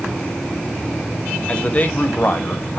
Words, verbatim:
As the day grew brighter,